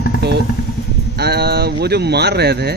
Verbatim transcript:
तो आ, वो जो मार रहे थे